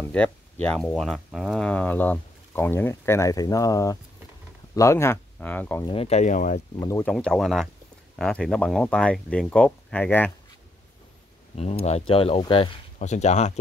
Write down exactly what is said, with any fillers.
mình ghép già mùa nè, nó lên. Còn những cây này thì nó lớn ha, à, còn những cái cây mà mình nuôi trong chậu này nè, à, thì nó bằng ngón tay, liền cốt hai gan. Ừ, rồi chơi là ok. Thôi xin chào ha.